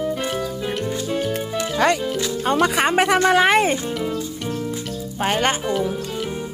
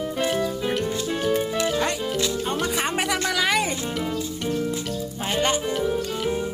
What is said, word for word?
เฮ้ยเอามะขามไปทำอะไรไปละองค์